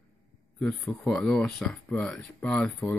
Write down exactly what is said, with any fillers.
good for quite a lot of stuff, but it's bad for